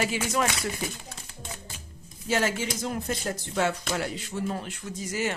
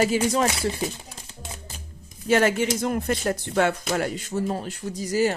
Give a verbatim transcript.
La guérison, elle se fait. Il y a la guérison en fait là-dessus. Bah voilà, je vous demande, je vous disais,